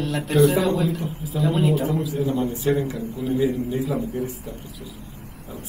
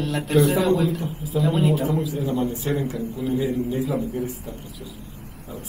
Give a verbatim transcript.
La tercera Pero está vuelta. Bonito, está, está bonito. Está muy, el amanecer en Cancún, en Isla Mujeres está precioso.